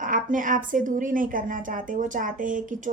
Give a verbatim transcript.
अपने आप से दूरी नहीं करना चाहते, वो चाहते हैं कि